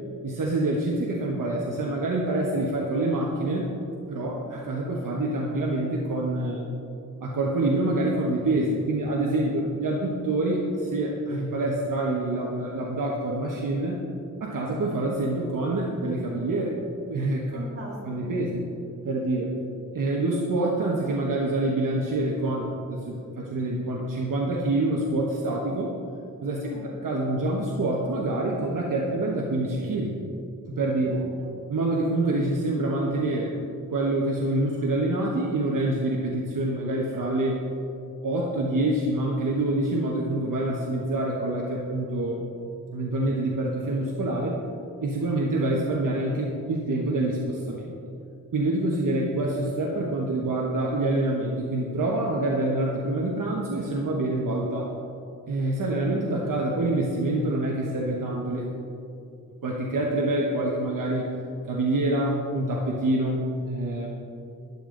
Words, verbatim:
Gli stessi esercizi che fai in palestra, sai magari in palestra li fai con le macchine, però a casa puoi farli tranquillamente con eh, a corpo libero, magari con dei pesi. Quindi ad esempio gli adduttori, se in palestra hai l'ab l'abductor machine, a casa puoi farlo ad esempio con delle cavigliere, con con dei Fantastico. pesi, per dire. Ehm, lo squat anziché magari usare il bilanciere con adesso faccio l'esempio con cinquanta chili, uno squat statico, potresti mettere a casa un jump squat magari con una kettlebell da quindici chili, per dire. Bello. In modo che comunque riesci sempre a mantenere quello che sono i muscoli allenati in un range di ripetizioni magari fra le otto, dieci, ma anche le dodici, in modo che comunque vai a massimizzare quella che è appunto eventualmente l'ipertrofia muscolare e sicuramente vai a risparmiare anche il tempo degli spostamenti. Quindi io ti consiglierei questo step per quanto riguarda gli allenamenti, quindi prova magari ad allenarti prima di pranzo e se non va bene valuta. Eh, sai, l'allenamento da casa, poi l'investimento non è che serve tanto, le- qualche kettlebell, qualche magari cavigliera, un tappetino, eh,